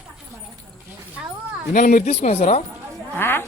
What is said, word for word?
ఇన్నాళ్ళు మీరు తీసుకున్నారా